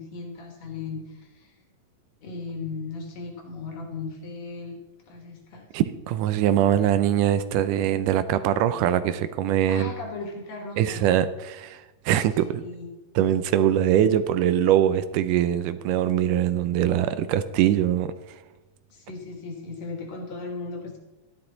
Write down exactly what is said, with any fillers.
Cenicienta, salen, eh, no sé, como Rapunzel, todas estas. Sí, ¿cómo se llamaba la niña esta de, de la capa roja, la que se Ah, come Caperucita Roja. esa? Sí, También se burla de ella por el lobo este que se pone a dormir en donde la- el castillo. sí, sí, sí, sí, se mete con todo el mundo, pues